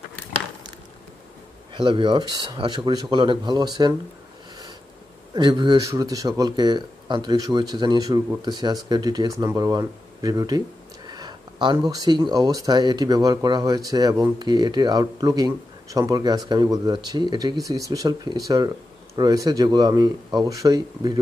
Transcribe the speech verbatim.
Hello viewers, আশা করি সকলে অনেক ভালো আছেন। রিভিউয়ের শুরুতে সকলকে আন্তরিক শুভেচ্ছা জানিয়ে শুরু করতেছি আজকের ডিটিএক্স নাম্বার ওয়ান রিভিউটি। আনবক্সিং অবস্থায় এটি ব্যবহার করা হয়েছে এবং কি এটির আউটলুকিং সম্পর্কে আজকে আমি বলতে যাচ্ছি। এটির কিছু স্পেশাল ফিচার রয়েছে যেগুলো আমি অবশ্যই ভিডিও